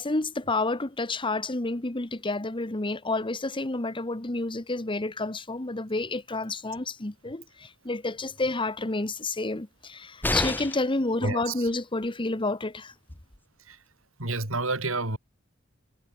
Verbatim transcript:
Since the power to touch hearts and bring people together will remain always the same no matter what the music is, where it comes from, but the way it transforms people and it touches their heart remains the same. So you can tell me more about Yes. music, what you feel about it. Yes, now that you have